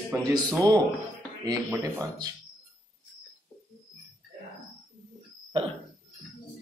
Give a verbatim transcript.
पंजे सौ, एक बटे पांच है ना।